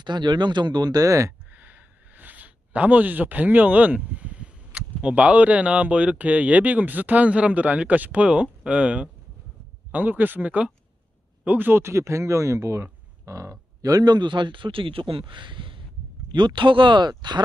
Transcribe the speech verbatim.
한 열 명 정도인데 나머지 저 백 명은 뭐 마을에나 뭐 이렇게 예비군 비슷한 사람들 아닐까 싶어요. 예. 안 그렇겠습니까? 여기서 어떻게 백 명이 뭘 어. 열 명도 사실 솔직히 조금 요 터가 달